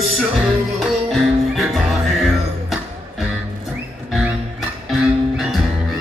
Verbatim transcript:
shovel in my hand.